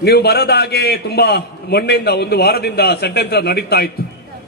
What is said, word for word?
ನೀವು ಬರದಾಗೆ ತುಂಬಾ ಮೊನ್ನೆಯಿಂದ ಒಂದು ವಾರದಿಂದ ಷಡ್ಯಂತ್ರ ನಡೀತಾ ಇತ್ತು.